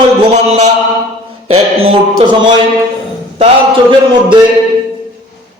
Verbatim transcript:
ঘুমান না, এক মুহূর্ত সময় তার চোখের মধ্যে